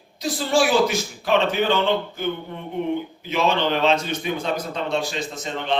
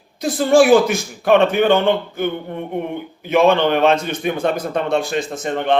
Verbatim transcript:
Tu su mnogi otišli, kao na primjer onog u, u Jovanom evanđelju što imamo zapisano tamo da li šesta, sedma glava,